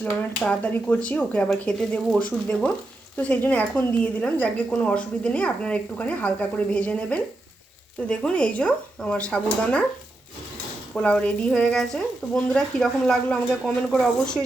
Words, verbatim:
তাড়াতাড়ি করছি, ওকে আবার খেতে দেবো, ওষুধ দেবো, তো সেই জন্য এখন দিয়ে দিলাম। যাকে কোনো অসুবিধে নেই, আপনারা একটুখানি হালকা করে ভেজে নেবেন। তো দেখুন এই যে আমার সাবুদানা পোলাও রেডি হয়ে গেছে। তো বন্ধুরা কীরকম লাগলো আমাকে কমেন্ট করে অবশ্যই